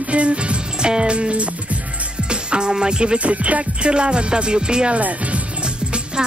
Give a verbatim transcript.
And um, I give it to Chuck Chilla on W B L S.